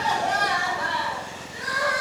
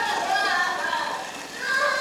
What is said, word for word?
(no speech)